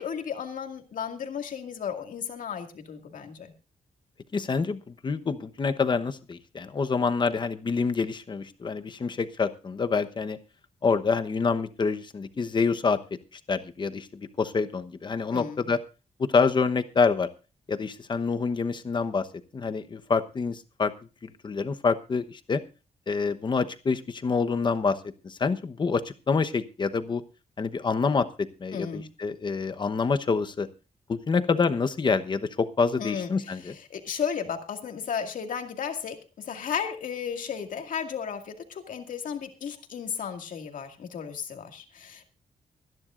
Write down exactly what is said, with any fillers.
Öyle bir anlamlandırma şeyimiz var. O insana ait bir duygu bence. Peki sence bu duygu bugüne kadar nasıl değişti? Yani o zamanlar, hani, bilim gelişmemişti. Hani, bir şimşek çaktığında belki, hani, orada, hani, Yunan mitolojisindeki Zeus'a atfetmişler gibi ya da, işte, bir Poseidon gibi. Hani, o Hımm. noktada bu tarz örnekler var. Ya da, işte, sen Nuh'un gemisinden bahsettin. Hani, farklı ins farklı kültürlerin farklı, işte, eee, bunu açıklayış biçimi olduğundan bahsettin. Sence bu açıklama şekli ya da bu, hani, bir anlam atfetme ya da, Hımm. işte, eee, anlama çabası bugüne kadar nasıl geldi ya da çok fazla değişti Hımm. mi sence? Eee, şöyle bak, aslında mesela şeyden gidersek, mesela her, eee, şeyde, her coğrafyada çok enteresan bir ilk insan şeyi var, mitolojisi var.